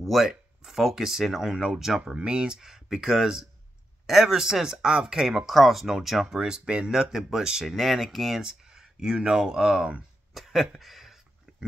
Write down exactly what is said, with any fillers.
what focusing on no jumper means, because ever since I've came across no jumper, it's been nothing but shenanigans. You know, um,